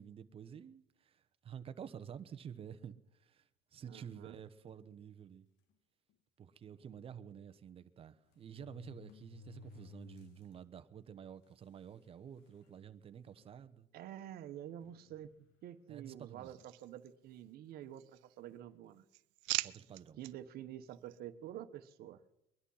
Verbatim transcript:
vir depois e arrancar a calçada, sabe? Se tiver, se tiver Aham. fora do nível ali. Porque o que manda é a rua, né? Assim, onde é que tá. E geralmente aqui a gente tem essa confusão de, de um lado da rua ter maior, calçada maior que a outra, outro lado já não tem nem calçada. É, e aí eu não sei por que É que um lado da despadronização. calçada é pequenininha e o outro da calçada é grandona. Falta de padrão. Quem define isso é a prefeitura ou a pessoa?